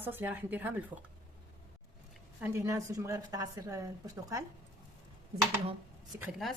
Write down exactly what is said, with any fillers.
الصوص اللي راح نديرها من الفوق. عندي هنا زوج مغارف تاع عصير البرتقال، نزيد لهم سكر كلاص